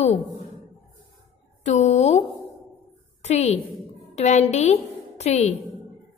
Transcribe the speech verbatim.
two, two, three, twenty-three.